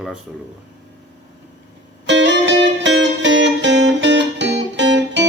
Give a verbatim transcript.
சொல்லுவோம்.